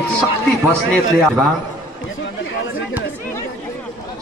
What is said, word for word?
शक्ति बस्नेतले